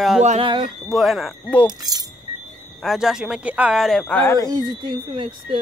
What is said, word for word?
Buena. Buena. Boom. I just make it hard. Hard. Easy thing to make still.